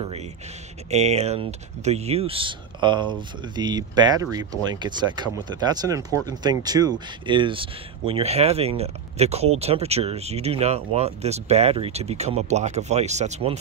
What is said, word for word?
and the use of the battery blankets that come with it. That's an important thing too, is when you're having the cold temperatures, you do not want this battery to become a block of ice. That's one